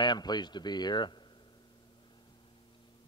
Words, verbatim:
I am pleased to be here.